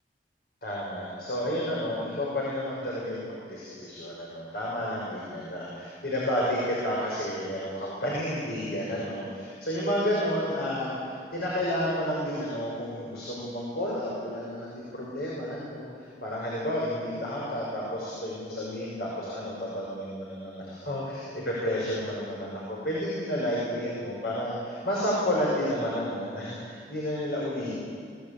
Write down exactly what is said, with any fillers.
Tama. So ayun ano, ikaw pa rin naman talaga yung magdesisyon ano. Tama lang din 'yan na binabati kita kasi meron kang paninindigan ano. So yung mga gano'n, ah, kinakailangan mo lang din ano, kung gusto mo mag-call out wala naman din problema ano. Parang halimbawa imbitahan ka tapos puwede mong sabihin tapos ano tatanungin mo na naman ako, ipe-pressure mo na naman ako. Puwedeng ila-light mo yun 'no, para masampulan din naman ano, na hindi na nila ulitin.